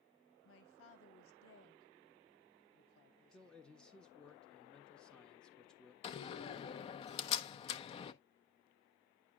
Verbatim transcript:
My father is dead, replied Grizzly. Still, it is his work in mental science which will...